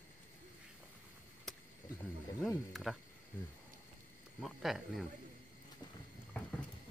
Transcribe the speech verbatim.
ra mót tệ nè